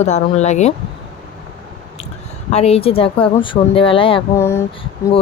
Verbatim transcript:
দারুণ লাগে। আর এই যে দেখো এখন সন্ধেবেলায় এখন